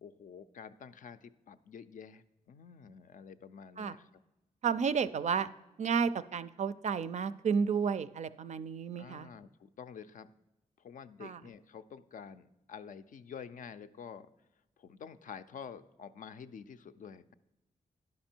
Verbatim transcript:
โอ้โฮ การตั้งค่าที่ปรับเยอะแยะ อา อะไรประมาณคเน่ี้ยครับ ทำให้เด็กแบบว่าง่ายต่อการเข้าใจมากขึ้นด้วย อะไรประมาณนี้ไหมอา คะ? ถูกต้องเลยครับ เพราะว่าคเด่็กเนะ ี่ยเขาต้องการอะไรที่ย่อยง่าย แล้วก็ผมต้องถ่ายทอดออกมาให้ดีที่สุดด้วย